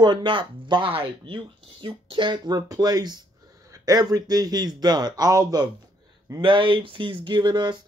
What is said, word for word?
are not vibe. You you can't replace everything he's done. All the names he's given us.